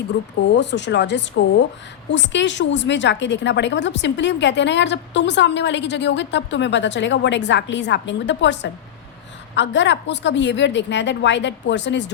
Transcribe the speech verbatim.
Group को, sociologist को, उसके शूज़ में जाके देखना पड़ेगा। मतलब सिंपली हम कहते हैं ना यार, जब तुम सामने वाले की जगह होगे तब तुम्हें पता चलेगा what exactly is happening with the person. अगर आपको उसका बिहेवियर देखना है that why that person is